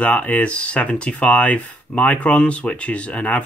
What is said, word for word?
That is seventy-five microns, which is an average.